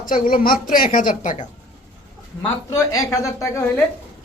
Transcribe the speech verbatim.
বাচ্চাগুলো মাত্র এক হাজার টাকা, মাত্র এক হাজার টাকা হইলে